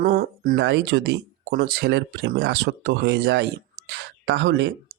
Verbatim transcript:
কোনো নারী যদি কোনো ছেলের প্রেমে আসক্ত হয়ে যায় তাহলে